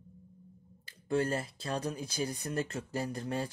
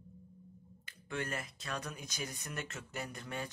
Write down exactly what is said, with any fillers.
Böyle kağıdın içerisinde köklendirmeye